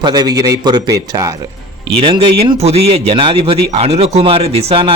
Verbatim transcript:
பதவியினை பொறுப்பேற்றார். இலங்கையின் புதிய ஜனாதிபதி அனுரகுமார திசாநாயக்க